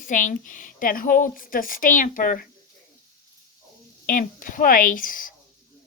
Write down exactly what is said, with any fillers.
thing that holds the stamper in place